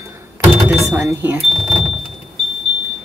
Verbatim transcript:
this one here.